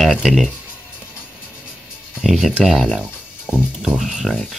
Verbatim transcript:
säätele. Ei se täällä ole, kun tossa, eikö?